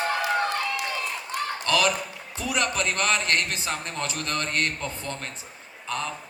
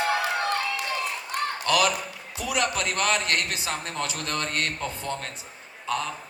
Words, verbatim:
और पूरा परिवार यहीं पे सामने मौजूद है और ये परफॉर्मेंस आप